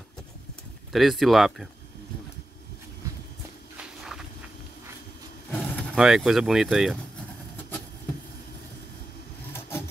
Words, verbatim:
treze tilápia. Olha que coisa bonita aí, ó.